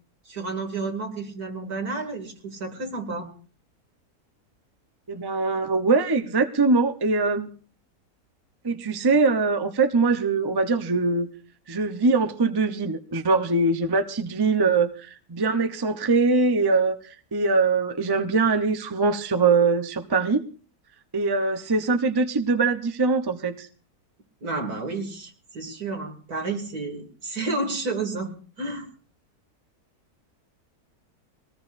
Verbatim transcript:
sur un environnement qui est finalement banal, et je trouve ça très sympa. Eh ben, ouais, exactement. Et, euh, et tu sais, euh, en fait, moi, je, on va dire, je, je vis entre deux villes. Genre, j'ai, j'ai ma petite ville euh, bien excentrée et, euh, et, euh, et j'aime bien aller souvent sur, euh, sur Paris. Et euh, c'est, ça me fait deux types de balades différentes, en fait. Ah bah oui, c'est sûr. Paris, c'est c'est autre chose.